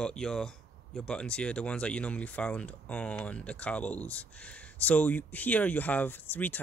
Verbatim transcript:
got your your buttons here, the ones that you normally found on the Cabos. So you, here you have three types